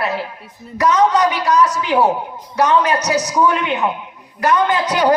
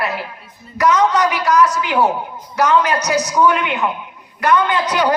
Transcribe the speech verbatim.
गांव का विकास भी हो, गांव में अच्छे स्कूल भी हो, गांव में अच्छे